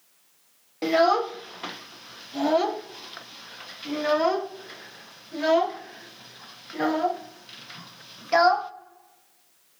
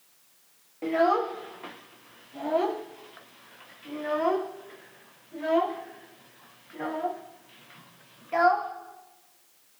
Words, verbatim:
No. No. No. No. No. No.